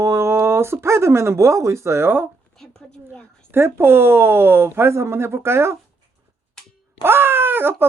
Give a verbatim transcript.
어, 스파이더맨은 뭐 하고 있어요? 대포 준비하고 있어요. 대포 발사 한번 해볼까요? 와! 아빠